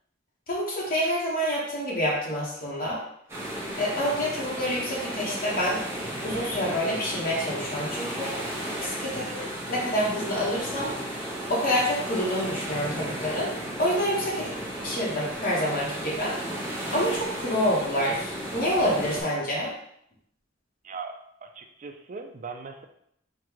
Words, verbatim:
Tavuk soteyi her zaman yaptığım gibi yaptım aslında. Eee, önce tavukları yüksek ateşte ben uzun süre böyle pişirmeye çalışıyorum. Çünkü kısık ateşte ne kadar hızlı alırsam o kadar çok kuruluğunu düşünüyorum tavukların. O yüzden yüksek ateşte pişirdim her zamanki gibi. Ama çok kuru oldular. Niye olabilir sence? Ya, açıkçası ben mesela